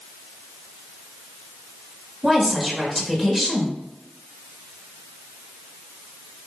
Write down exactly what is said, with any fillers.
Why such rectification?